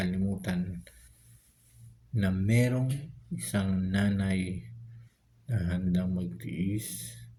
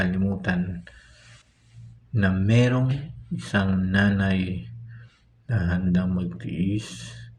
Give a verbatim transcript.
kalimutan na merong isang nanay na handang magtiis